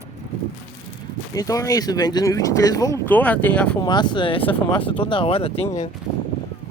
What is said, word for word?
Então é isso, velho. Em dois mil e vinte e três voltou a ter a fumaça, essa fumaça toda hora tem, né?